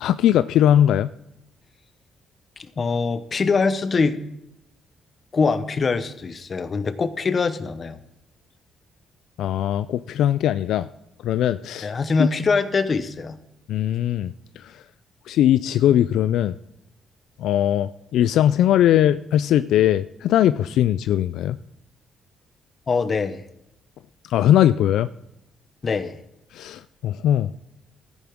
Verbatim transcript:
학위가 필요한가요? 어, 필요할 수도 있고 안 필요할 수도 있어요. 근데 꼭 필요하진 않아요. 아, 꼭 필요한 게 아니다. 그러면 네, 하지만 피, 필요할 때도 있어요. 음, 혹시 이 직업이 그러면 어, 일상생활을 했을 때 흔하게 볼 수 있는 직업인가요? 어, 네. 아, 흔하게 보여요? 네. 어허.